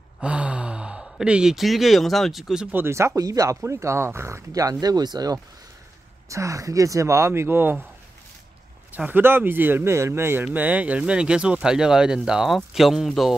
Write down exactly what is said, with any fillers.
아, 근데 이게 길게 영상을 찍고 싶어도 자꾸 입이 아프니까 그게 안 되고 있어요. 자, 그게 제 마음이고. 자, 그 다음 이제 열매, 열매, 열매. 열매는 계속 달려가야 된다. 경도.